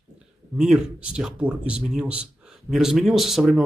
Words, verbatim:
Мир с тех пор изменился. Мир изменился со времен